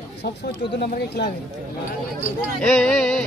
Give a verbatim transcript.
सबसे चौदह नंबर के खिलाड़ी।